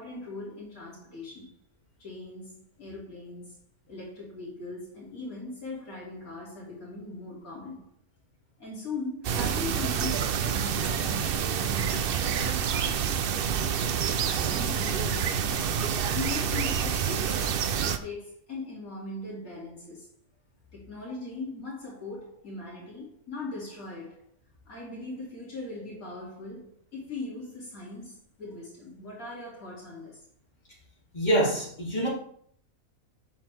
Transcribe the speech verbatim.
important role in transportation. Trains, aeroplanes, electric vehicles, and even self driving cars are becoming more common. And soon, cycling will be a optional mobility option for fast travel and commuting places. Technology supports conflicts and environmental balances. Technology must support humanity, not destroy it. I believe the future will be powerful if we use the science with wisdom. What are your thoughts on this? Yes, you know,